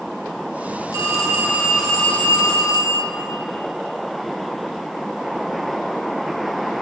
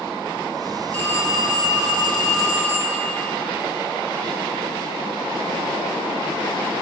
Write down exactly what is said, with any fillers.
(no speech)